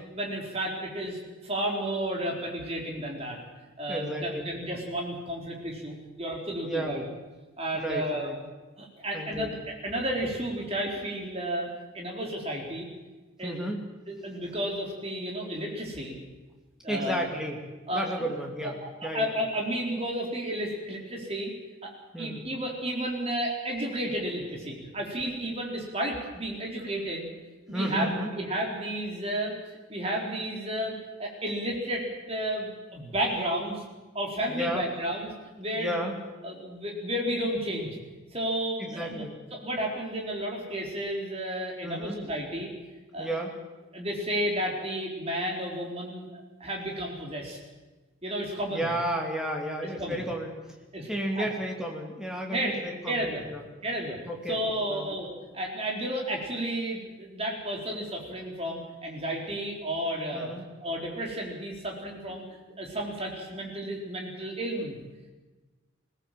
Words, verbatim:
when in fact it is far more uh, penetrating than that. Uh, exactly. Than just one conflict issue. You're absolutely yeah. right. And, right. Uh, and another, another issue which I feel uh, in our society is mm-hmm. because of the you know illiteracy. Exactly. Uh, That's uh, a good one. Yeah. yeah, yeah. I, I, I mean, because of the illiteracy, uh, mm. even even uh, educated illiteracy. I feel even despite being educated, we mm-hmm. have we have these uh, we have these uh, illiterate uh, backgrounds or family yeah. backgrounds where yeah. uh, where we don't change. So, exactly. so what happens in a lot of cases uh, in mm-hmm. our society? Uh, yeah. They say that the man or woman have become possessed. You know, it's common. Yeah, yeah, yeah. It's, it's very common. It's in India, it's very common. In our country, it's very common. Yeah. Okay. So, and, and you know, actually, that person is suffering from anxiety or uh, mm-hmm. or depression. He's suffering from uh, some such mental mental illness.